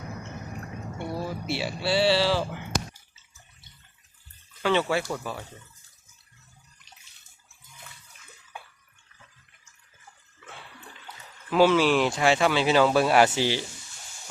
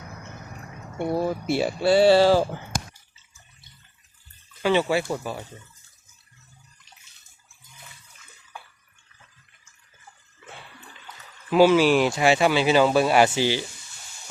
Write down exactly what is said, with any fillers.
โอ้เปียกแล้วมันยกไว้โคตรบ่อยเลยมุมนี้ชายทำให้พี่น้องเบิ่งอาซี